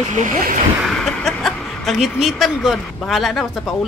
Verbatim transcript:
Lubok. Kagitnitan god. Bahala na basta pauli.